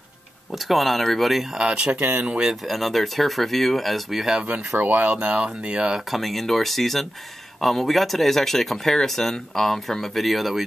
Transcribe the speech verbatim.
What's going on, everybody? Uh, check in with another turf review, as we have been for a while now in the uh, coming indoor season. Um, what we got today is actually a comparison um, from a video that we